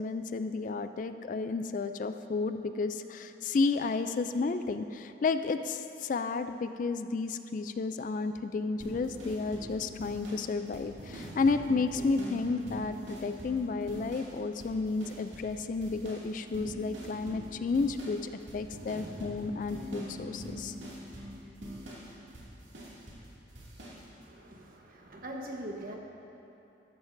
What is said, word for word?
in the Arctic uh, in search of food because sea ice is melting. Like, it's sad because these creatures aren't dangerous, they are just trying to survive. And it makes me think that protecting wildlife also means addressing bigger issues like climate change, which affects their home and food sources. Absolutely.